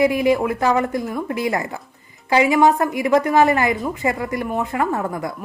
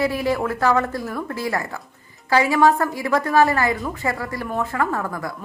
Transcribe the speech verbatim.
ഏരിയയിലെ ഒളിത്താവളത്തിൽ നിന്നും പിടിയിലായത്. കഴിഞ്ഞ മാസം ഇരുപത്തിനാലിനായിരുന്നു ക്ഷേത്രത്തിൽ മോഷണം നടന്നത്.